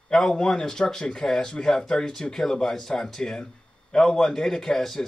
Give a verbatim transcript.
L one instruction cache, we have thirty-two kilobytes times ten. L one data cache is